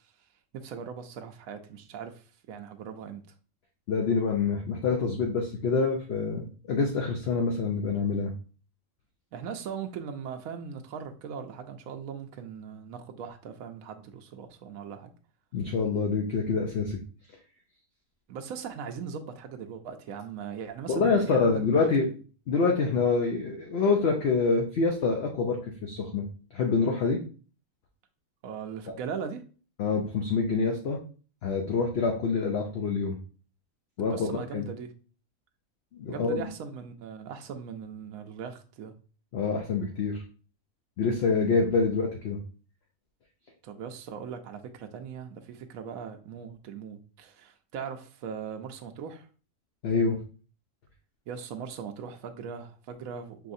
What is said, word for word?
نفسي اجربها الصراحه في حياتي، مش عارف يعني هجربها امتى. لا دي نبقى محتاجة تظبيط بس كده، في أجازة آخر السنة مثلا نبقى نعملها. احنا لسه ممكن لما فاهم نتخرج كده ولا حاجه ان شاء الله، ممكن ناخد واحده فاهم لحد الاقصر واسوان ولا حاجه. إن شاء الله دي كده كده أساسي. بس لسه احنا عايزين نظبط حاجه دلوقتي يا عم، يعني والله يا مثلا ايه اسطى عندك دماغ؟ دلوقتي، دلوقتي احنا، انا قلت لك آه، في يا اسطى اكوا بارك في السخنه، تحب نروحها دي؟ آه، اللي في الجلاله دي. ب خمسمية جنيه يا اسطى، هتروح تلعب كل الالعاب طول اليوم، واكوا بس ما بارك جامده حلو. دي، جامده اه. دي احسن من احسن من اليخت ده. اه احسن بكتير، دي لسه جايه في بالي دلوقتي كده. طب يس اقول لك على فكره تانية، ده في فكره بقى موت الموت. تعرف آه، مرسى مطروح؟ ايوه. يس مرسى مطروح فجرة فجرة.